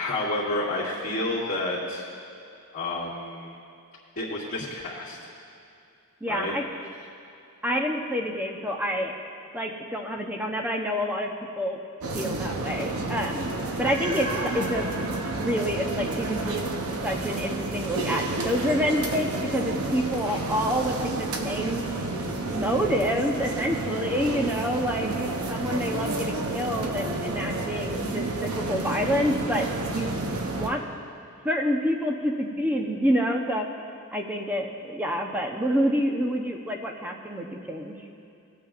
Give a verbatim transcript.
However, I feel that um, it was miscast. Yeah, right? I I didn't play the game, so I like don't have a take on that, but I know a lot of people feel that way. Um, but I think it's it's a really it's like season two is such an interesting look at those revenge takes because it's people all with like the same motives essentially, you know, like someone they love getting killed and enacting this cyclical violence, but you want certain people to succeed, you know, so I think it, yeah, but who do you, who would you, like what casting would you change?